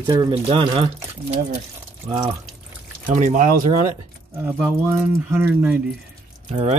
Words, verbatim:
It's never been done, huh? Never. Wow. How many miles are on it? Uh, about one hundred ninety. All right.